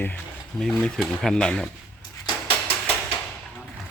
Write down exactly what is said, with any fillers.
ไม่ไม่ถึงขั้นนั้นครับ